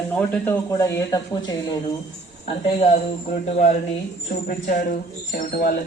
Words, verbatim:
నోటితో కూడా ఏ తప్పు చేయలేదు. అంతేకాదు గుడ్డి వారిని చూపించాడు, చెవిటి వాళ్ళకి